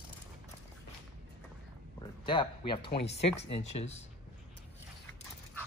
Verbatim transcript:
For the depth, we have twenty-six inches.